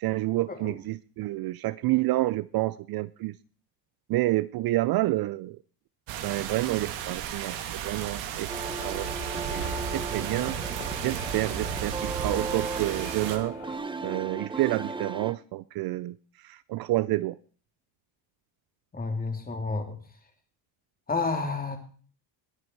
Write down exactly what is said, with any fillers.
C'est un joueur qui n'existe que chaque mille ans, je pense, ou bien plus. Mais pour Yamal, heu, ben, vraiment, il est extraordinaire. C'est vraiment extraordinaire. Il est très, très bien. J'espère, j'espère qu'il sera au top, heu, demain. Heu, il fait la différence, donc heu, on croise les doigts. Ouais, bien sûr, ouais. Ah!